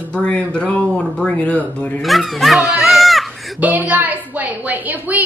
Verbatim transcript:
Brand, but I don't want to bring it up, but it ain't the haircut. And guys, wait, wait. If we